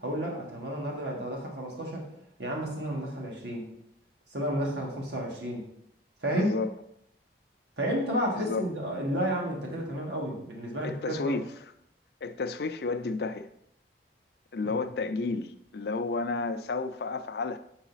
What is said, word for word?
هقول لا، طب انا النهارده بعد ادخل خمستاشر، يا عم استنى لما ادخل عشرين، استنى لما ادخل خمسة وعشرين. فاهم؟ بالظبط. فانت بقى هتحس ان بالظبط. إن لا يا عم انت كده تمام قوي بالنسبه لك كده خلاص. التسويف التسويف يودي في داهية، اللي هو التأجيل، اللي هو أنا سوف أفعله.